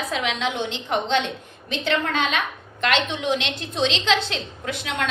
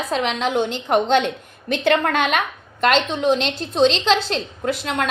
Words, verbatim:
सर्वांना लोणी खाऊ घालेल. मित्र म्हणाला, काय तू लोण्याची चोरी करशील? कृष्ण म्हणाला,